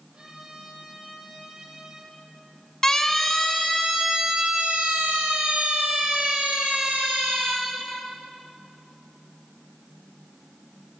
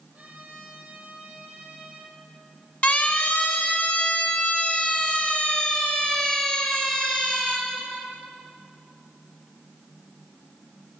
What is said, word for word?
(no speech)